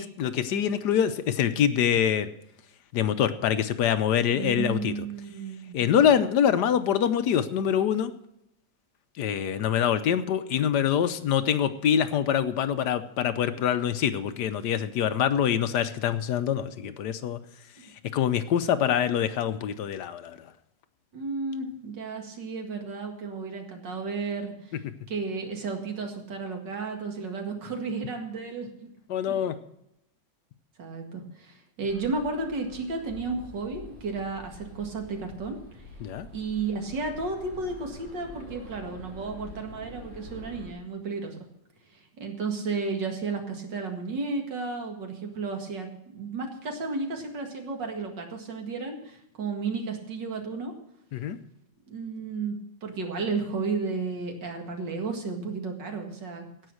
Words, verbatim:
lo que sí viene incluido es, es el kit de, de motor para que se pueda mover el, el autito. Eh, no, lo, no lo he armado por dos motivos. Número uno, eh, no me he dado el tiempo. Y número dos, no tengo pilas como para ocuparlo para, para poder probarlo in situ, porque no tiene sentido armarlo y no saber si está funcionando o no. Así que por eso es como mi excusa para haberlo dejado un poquito de lado, la verdad. Mm, ya sí, es verdad que me hubiera encantado ver que ese autito asustara a los gatos y los gatos corrieran de él. Oh, no. Exacto. Eh, yo me acuerdo que de chica tenía un hobby que era hacer cosas de cartón. ¿Ya? Y hacía todo tipo de cositas porque, claro, no puedo cortar madera porque soy una niña, es muy peligroso. Entonces yo hacía las casitas de la muñeca, o por ejemplo hacía, más que casa de muñeca siempre hacía como para que los gatos se metieran, como mini castillo gatuno. Uh-huh. Mm, porque igual el hobby de armar Legos es un poquito caro, o sea,